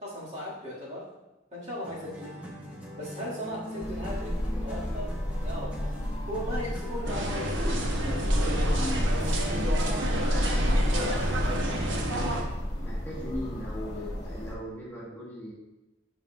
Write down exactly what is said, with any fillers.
خاصة مصاعب يعتبر، فإن شاء الله ما يصير شيء. بس هل صناعة ست هذه يا رب هو ما يحسبون محتاج مين لو لو ليفربول